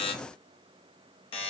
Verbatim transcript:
(no speech)